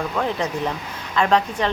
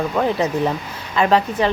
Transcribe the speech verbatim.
এটা দিলাম আর বাকি চাল